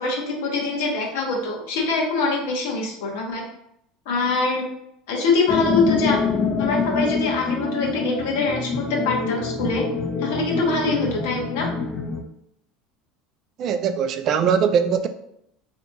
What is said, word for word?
সবার সাথে প্রতিদিন যে দেখা হতো, সেটা এখন অনেক বেশি মিস করা হয়। আর যদি ভালো হতো যে আমরা সবাই যদি আগের মতো একটা গেট টুগেদার অ্যারেঞ্জ করতে পারতাম স্কুলে, তাহলে কিন্তু ভালোই হতো, তাই না? হ্যাঁ দেখো, সেটা আমরা হয়তো প্ল্যান করতে